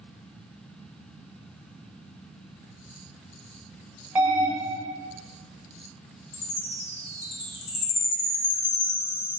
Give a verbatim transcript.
(no speech)